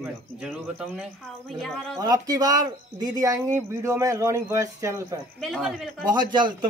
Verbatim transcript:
जरूर बताऊँ ने। और अब की बार दीदी आएंगी वीडियो में रॉनिंग बॉयज चैनल पर, बिल्कुल बिल्कुल बहुत जल्द।